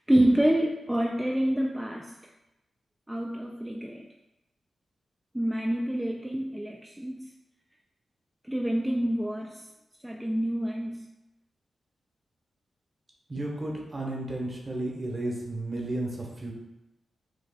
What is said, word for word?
People altering the past out of regret, manipulating elections, preventing wars, starting new ones. You could unintentionally erase millions of